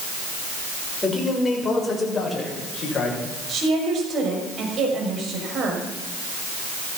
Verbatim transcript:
The king of Naples has a daughter, she cried. She understood it, and it understood her.